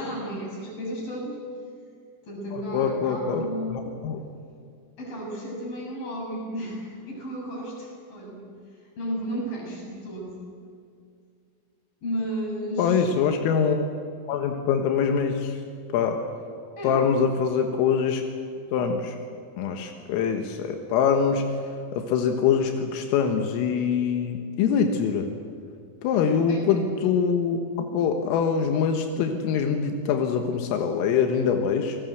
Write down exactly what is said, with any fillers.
Não, e essas coisas todas. Portanto, Claro, agora claro, claro. Não, não. acaba por ser também um hobby. E como eu gosto, olha, não, não me queixo de todo. Pá, Mas. isso, eu acho que é um mais importante é mesmo isso, pá, É, estarmos a fazer coisas que gostamos. Acho que é isso, é estarmos a fazer coisas que gostamos e, e leitura. Pá, eu é. quando tu, há, pou- há uns meses tu tinhas-me dito que estavas a começar a ler, ainda lês?